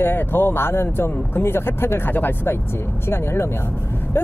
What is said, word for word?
더 많은 좀 금리적 혜택을 가져갈 수가 있지, 시간이 흐르면.